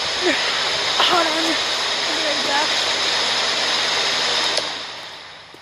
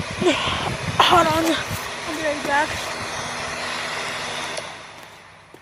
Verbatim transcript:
Hold on, I'll be right back.